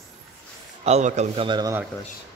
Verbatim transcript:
Al bakalım kameraman arkadaş.